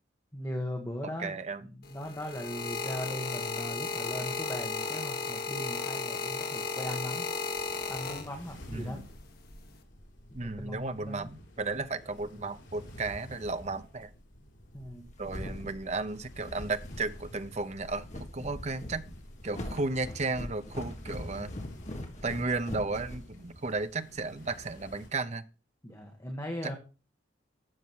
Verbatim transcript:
Như bữa Ok đó, em. đó đó là lý do đi mình à, lúc mà lên cái bàn cái một, một ly mì tay rồi em bắt buộc phải ăn mắm, ăn bún mắm hoặc Ừ. gì đó, Ừ, một cái đúng rồi, món bún đó. mắm. Và đấy là phải có bún mắm, bún cá, rồi lẩu mắm này. Ừ. Rồi mình ăn sẽ kiểu ăn đặc trưng của từng vùng nhà ở cũng ok chắc. Kiểu khu Nha Trang rồi khu kiểu ờ, Tây Nguyên đồ ấy, khu đấy chắc sẽ đặc sản là bánh căn ha. Dạ em thấy ờ, chắc.